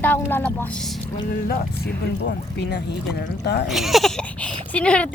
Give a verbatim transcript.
taong lalabas. Malala, si Bonbon, pinahiga na ng tayo. Sinunod